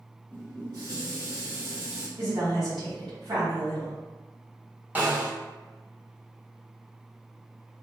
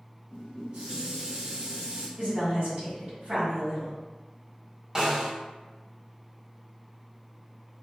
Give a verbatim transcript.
Isabel hesitated, frowning a little.